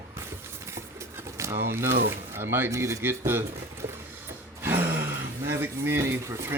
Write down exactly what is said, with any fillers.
I don't know. I might need to get the Mavic Mini for